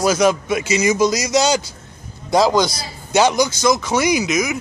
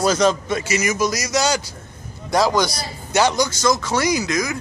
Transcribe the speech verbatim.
Was a, can you believe that? That was, that looks so clean, dude.